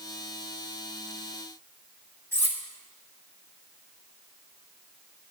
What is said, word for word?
(no speech)